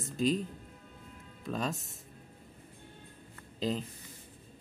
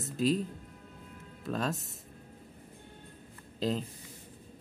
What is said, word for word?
B plus A.